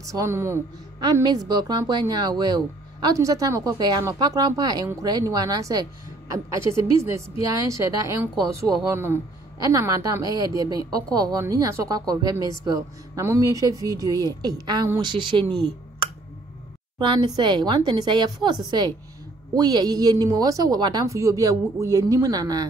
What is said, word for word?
so no am miss bell crampo anya well out me time okoko ya no pa crampo a enkura ni wa na say achese business bia en sheda enko so ho no e na madam eh de ben okọ ho no nya so kwa kwhwe miss bell na mo mi hwe video ye eh anhu hihye ni plan say one thing say ye force say wo ye ye nimo wo say wadam for you obi a wo ye nim na na